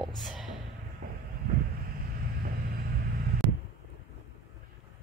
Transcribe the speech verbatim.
apples.